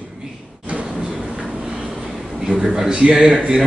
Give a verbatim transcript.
Y lo que parecía era que era